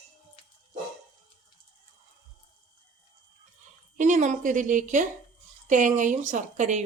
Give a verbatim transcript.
ഇനി നമുക്കിതിലേക്ക് തേങ്ങയും ശർക്കരയും